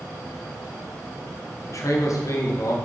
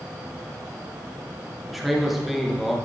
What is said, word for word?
The train was being